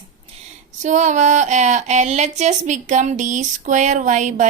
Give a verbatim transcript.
So our uh, L H S become d square y by